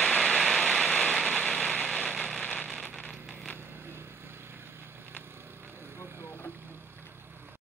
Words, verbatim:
(no speech)